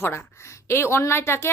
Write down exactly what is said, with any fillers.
ধরা। এই অন্যায়টাকে